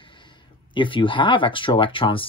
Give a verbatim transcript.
If you have extra electrons